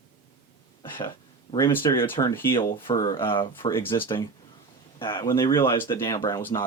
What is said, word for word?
Rey Mysterio turned heel for uh, for existing uh, when they realized that Daniel Bryan was not